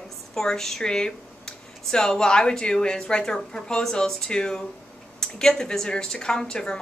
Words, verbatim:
forestry. So what I would do is write the proposals to get the visitors to come to Vermont